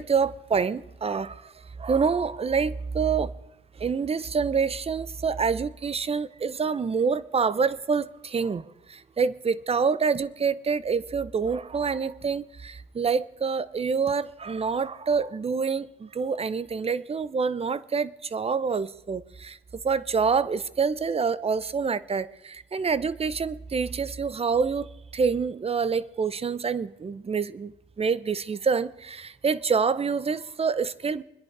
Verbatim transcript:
To a point, uh, you know, like uh, in this generation, so education is a more powerful thing. Like without educated, if you don't know anything, like uh, you are not uh, doing do anything. Like you will not get job also. So for job, skills is al- also matter, and education teaches you how you think, uh, like questions and mis- make decision. A job uses uh, skill